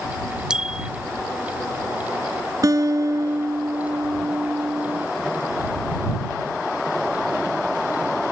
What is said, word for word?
(no speech)